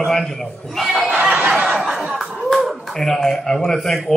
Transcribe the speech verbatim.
Angela. And I, I want to thank all